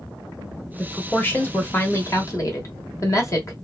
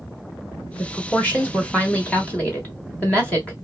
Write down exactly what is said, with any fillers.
The proportions were finely calculated. The method